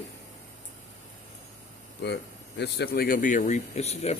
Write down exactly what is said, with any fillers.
But it's definitely gonna be a re it's definitely